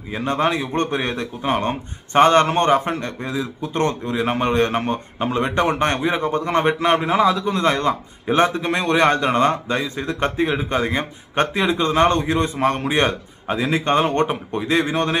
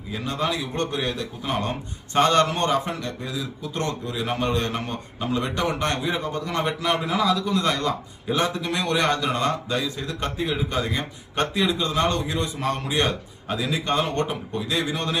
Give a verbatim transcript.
என்னதான் எவ்வளவு பெரிய இதை குத்தினாலும் சாதாரணமா ஒரு அஃபெண்ட் இது குத்துறோம், ஒரு நம்மளுடைய நம்ம நம்மளை வெட்ட வந்துட்டான், உயிரை காப்பாத்துக்க நான் வெட்டினா அப்படின்னாலும் அதுக்கு வந்து இதுதான் எல்லாத்துக்குமே ஒரே ஆழ்தான தான். தயவு செய்து கத்திகள் எடுக்காதீங்க. கத்தி எடுக்கிறதுனால ஹீரோயிசம் ஆக முடியாது. அது என்னைக்காதாலும் ஓட்டம். இப்போ இதே வினோதனே